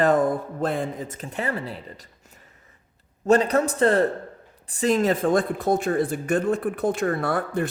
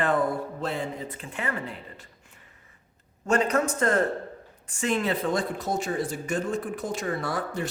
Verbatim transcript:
tell when it's contaminated. When it comes to seeing if a liquid culture is a good liquid culture or not, there's